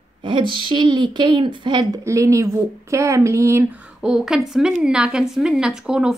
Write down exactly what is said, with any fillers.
هاد الشيء اللي كاين في هاد لي نيفو كاملين. وكنتمنى كنتمنى تكونوا